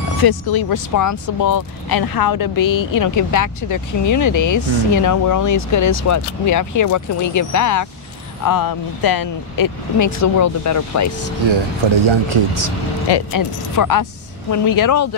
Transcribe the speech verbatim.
fiscally responsible and how to be, you know, give back to their communities. Mm. You know, we're only as good as what we have here. What can we give back? Um, then it makes the world a better place. Yeah, for the young kids. It, and for us, when we get older,